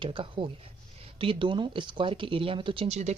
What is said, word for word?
का हो गया है। तो ये दोनों स्क्वायर के एरिया में तो चेंज देख